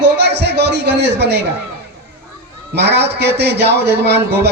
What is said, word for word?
गोबर से गौरी गणेश बनेगा। महाराज कहते हैं जाओ जजमान गोबर